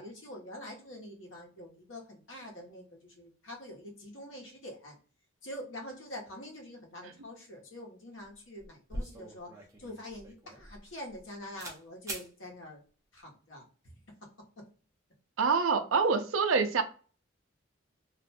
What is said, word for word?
尤其我原来住的那个地方有一个很大的那个，就是它会有一个集中喂食点，所以然后就在旁边就是一个很大的超市，所以我们经常去买东西的时候，就会发现一大片的加拿大鹅就在那儿躺着。哦哦，我搜了一下。